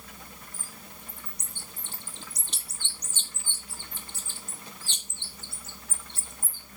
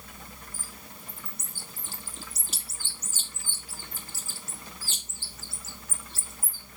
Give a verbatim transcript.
(no speech)